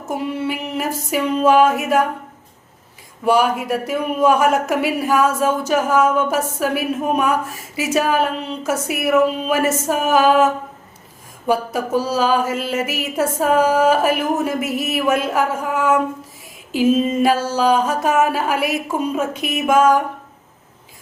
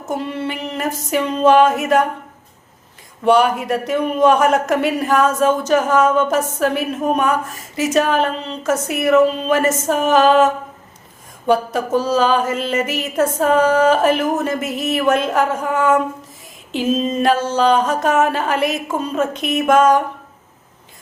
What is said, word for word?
മിൻ നഫ്സിൻ വാഹിദ വാഹിദത്തിൻ വഖലഖ മിൻഹാ സൗജഹാ വബസ്സ മിൻഹുമാ റിജാലൻ കസീറൻ വനിസാ വത്തഖുല്ലാഹല്ലദീ തസാഅലൂന ബിഹി വൽ അർഹാം ഇന്നല്ലാഹ കാന അലൈക്കും റഖീബാ.